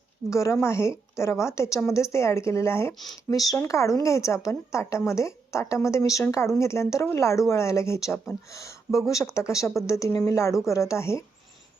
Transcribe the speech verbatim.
गरम आहे रवा, त्याच्यामध्येच ते ॲड केलेलं आहे. मिश्रण काढून घ्यायचं आपण ताटामध्ये. ताटामध्ये मिश्रण काढून घेतल्यानंतर लाडू वळायला घ्यायचे आपण. बघू शकता कशा पद्धतीने मी लाडू करत आहे.